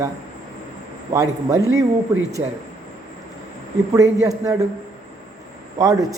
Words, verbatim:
వాడికి మళ్ళీ ఊపిరి ఇచ్చారు. ఇప్పుడు ఏం చేస్తున్నాడు వాడు?